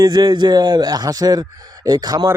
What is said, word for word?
এই যে যে হাঁসের এই খামার